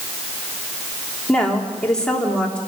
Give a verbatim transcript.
No, it is seldom locked.